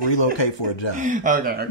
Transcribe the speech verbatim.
relocate for a job. Okay.